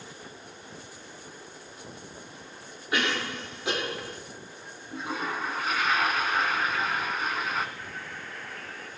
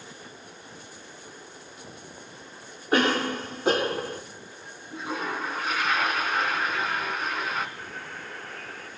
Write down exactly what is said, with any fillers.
(no speech)